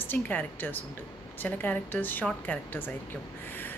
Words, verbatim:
Interesting characters ഉണ്ട്. ചില characters short characters ആയിരിക്കും.